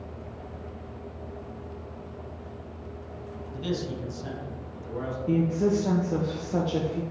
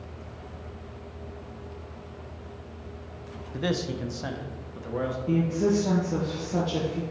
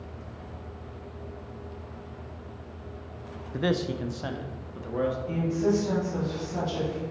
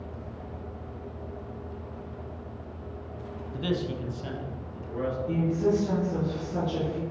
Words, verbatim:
To this he consented. With the royal... The existence of such a